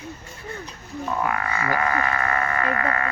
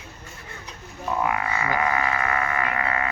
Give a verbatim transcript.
एकदा